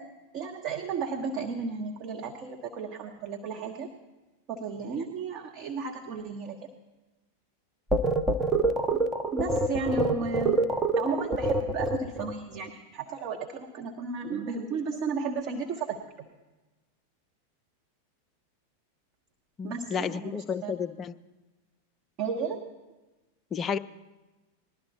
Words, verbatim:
لا أنا تقريبًا باحب تقريبًا يعني كل الأكل، باكل الحمد لله كل حاجة بفضل الله يعني إلا حاجات قليلة كده. بس يعني و عمومًا باحب آخد الفوايد يعني، حتى لو الأكل ممكن أكون ما ما باحبوش بس أنا باحب فايدته فباكله. بس لأ دي حاجة مش كويسة جدًا. إيه؟ دي حاجة